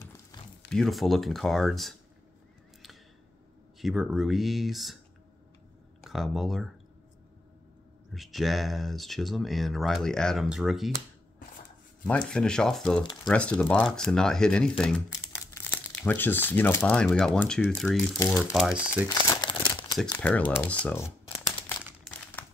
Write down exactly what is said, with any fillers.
Beautiful looking cards. Hubert Ruiz, Kyle Muller. There's Jazz Chisholm and Riley Adams rookie. Might finish off the rest of the box and not hit anything, which is, you know, fine. We got one, two, three, four, five, six, six parallels, so